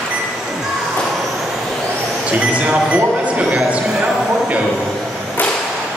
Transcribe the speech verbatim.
Two minutes now, four. Let's go, guys. Two now, four, go.